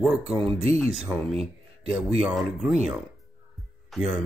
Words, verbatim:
work on these, homie, that we all agree on. You know what I mean?